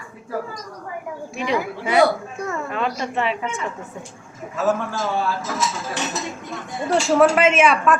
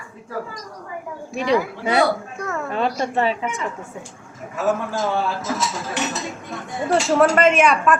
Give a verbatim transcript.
video হ্যাঁ আমারটা তো কাজ করতেছে খালা মানা ও তো সুমন ভাই রিয়া